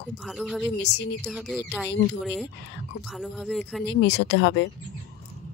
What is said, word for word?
খুব ভালোভাবে মিশিয়ে নিতে হবে, টাইম ধরে খুব ভালোভাবে এখানে মেশাতে হবে।